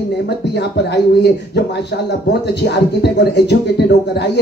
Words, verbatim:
नेमत भी यहाँ पर आई हुई है जो माशाल्लाह बहुत अच्छी आर्किटेक्ट और एजुकेटेड होकर आई है।